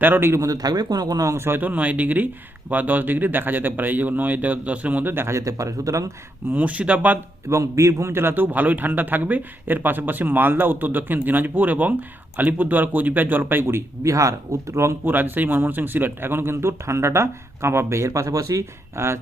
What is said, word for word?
তেরো ডিগ্রির মধ্যে থাকবে, কোনো কোনো অংশ হয়তো নয় ডিগ্রি বা দশ ডিগ্রি দেখা যেতে পারে, এই যে নয় দশের মধ্যে দেখা যেতে পারে। সুতরাং মুর্শিদাবাদ এবং বীরভূম জেলাতেও ভালোই ঠান্ডা থাকবে। এর পাশাপাশি মালদা, উত্তর দক্ষিণ দিনাজপুর এবং আলিপুরদুয়ার, কোচবিহার, জলপাইগুড়ি, বিহার, রংপুর, রাজশাহী, ময়মনসিংহ, সিলেট এখনও কিন্তু ঠান্ডাটা কাঁপাবে। এর পাশাপাশি